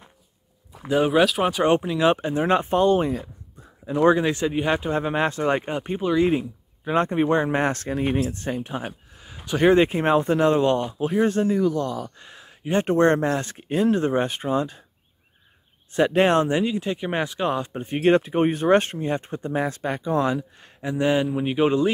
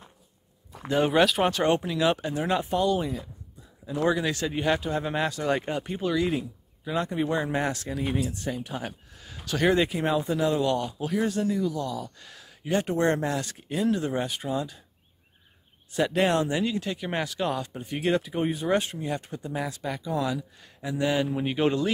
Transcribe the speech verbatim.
the restaurants are opening up and they're not following it. In Oregon, they said you have to have a mask. They're like, uh, people are eating. They're not going to be wearing masks and eating at the same time. So here they came out with another law. Well, here's a new law. You have to wear a mask into the restaurant, sit down, then you can take your mask off. But if you get up to go use the restroom, you have to put the mask back on. And then when you go to leave,